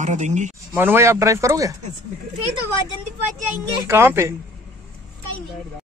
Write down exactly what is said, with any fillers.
हमारा देंगी। मानू भाई आप ड्राइव करोगे? फिर तो बहुत जल्दी पहुंच जाएंगे। कहाँ पे? कहीं नहीं।